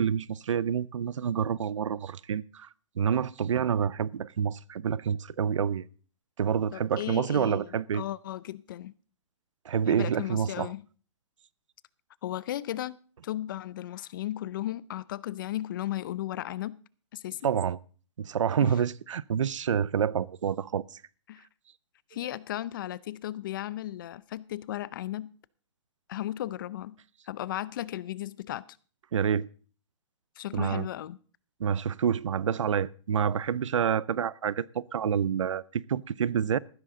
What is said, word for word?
اللي مش مصرية دي ممكن مثلا أجربها مرة مرتين. إنما في الطبيعة أنا بحب الأكل المصري، بحب الأكل المصري أوي أوي يعني. أنت برضه طب بتحب أكل ايه مصري ولا ايه بتحب إيه؟ اه جدا. تحب بحب إيه في الاكل الأكل المصري المصري؟ قوي. هو كده كده توب عند المصريين كلهم اعتقد، يعني كلهم هيقولوا ورق عنب اساسي. طبعا. بصراحة مفيش مفيش خلاف على الموضوع ده خالص يعني. في اكونت على تيك توك بيعمل فتة ورق عنب، هموت واجربها. هبقى ابعت لك الفيديوز بتاعته، يا ريت. شكله حلو ما قوي. ما شفتوش، ما عداش عليا، ما بحبش أتابع حاجات طبخ على التيك توك كتير بالذات.